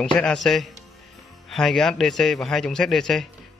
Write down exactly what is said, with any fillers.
Chống xét a xê, hai cái át đê xê và hai chống xét đê xê.